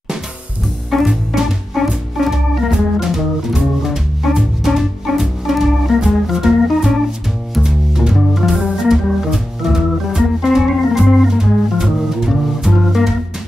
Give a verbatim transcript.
(no speech)